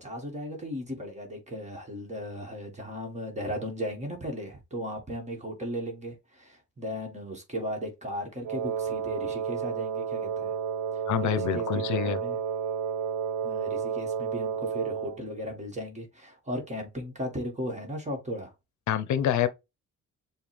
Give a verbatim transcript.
चार सौ जाएगा तो इजी पड़ेगा देख। हल्द ह- जहाँ हम देहरादून जाएंगे ना पहले, तो वहाँ पे हम एक होटल ले लेंगे। देन उसके बाद एक कार करके बुक सीधे ऋषिकेश आ जाएंगे, क्या कहता है? हाँ फिर भाई ऋषिकेश बिल्कुल के सही है। बाद में अ, ऋषिकेश में भी हमको फिर होटल वगैरह मिल जाएंगे। और कैंपिंग का तेरे को है ना शौक थोड़ा? कैंपिंग का है।